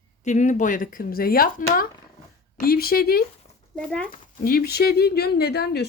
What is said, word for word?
Dilini boyadı kırmızıya. Yapma. İyi bir şey değil. Neden? İyi bir şey değil diyorum. Neden diyorsun?